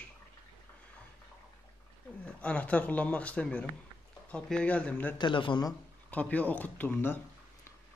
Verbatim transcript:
Anahtar kullanmak istemiyorum. Kapıya geldiğimde telefonu kapıya okuttuğumda